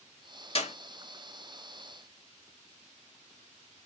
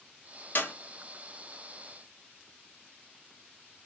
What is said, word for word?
(no speech)